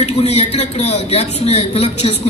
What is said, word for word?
పెట్టుకుని ఎక్కడెక్కడ gaps fill up చేసుకుని